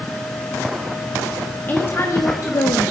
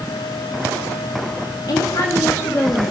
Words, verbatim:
eight hundred meters to go.